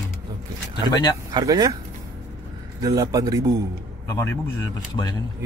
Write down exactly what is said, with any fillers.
Oke. Harganya? Harganya delapan ribu. delapan ribu bisa dapat sebanyak ini.